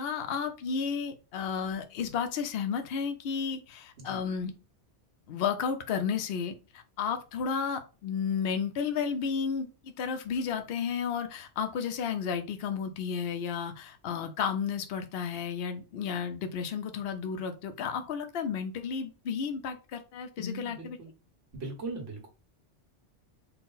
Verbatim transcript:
हाँ, आप ये अ, इस बात से सहमत हैं कि जी। अम, वर्कआउट करने से आप थोड़ा मेंटल वेल-बीइंग की तरफ भी जाते हैं और आपको जैसे एंग्ज़ायटी कम होती है या अ, कामनेस बढ़ता है या या डिप्रेशन को थोड़ा दूर रखते हो? क्या आपको लगता है मेंटली भी इम्पैक्ट करता है फिज़िकल हुँ, बिल्कुल। एक्टिविटी? बिल्कुल, बिल्कुल।